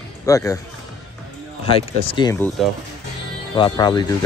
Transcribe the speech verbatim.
like a hike, a skiing boot though. So I'll probably do that.